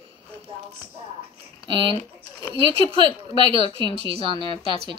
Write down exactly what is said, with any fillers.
And you could put regular cream cheese on there if that's what